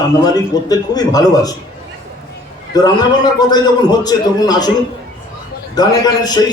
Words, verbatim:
রান্নাবাড়ি করতে খুবই ভালোবাসি। তো রান্নাবান্নার কথাই যখন হচ্ছে তখন আসুন গানে গানে সেই